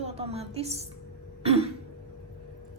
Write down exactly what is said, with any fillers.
otomatis